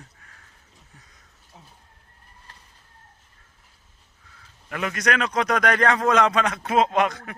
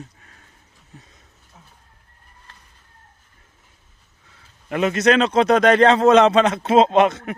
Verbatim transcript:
Kalau kisah nak kota dari apa lah, apa nak kuat bak.